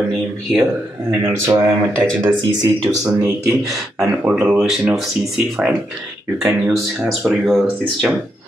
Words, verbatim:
name here, and also I am attached the C C twenty eighteen, an older version of C C file. You can use as per your system.